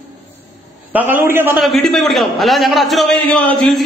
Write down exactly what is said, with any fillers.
കള്ളു കുടിക്കാൻ വന്ന വീട്ടിൽ പോയി കുടിക്കണം, അല്ലാതെ ഞങ്ങളുടെ അച്ഛനോ ചികിത്സിക്കാൻ